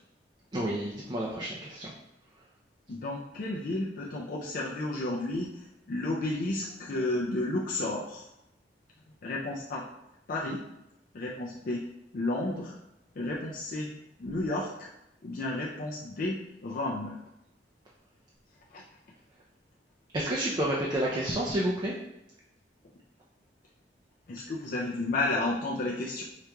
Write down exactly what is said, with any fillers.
Oui, dites-moi la prochaine question. Dans quelle ville peut-on observer aujourd'hui l'obélisque de Luxor? Réponse A, Paris. Réponse B, Londres. Réponse C, New York. Ou bien réponse D, Rome. Est-ce que tu peux répéter la question, s'il vous plaît? Est-ce que vous avez du mal à entendre la question?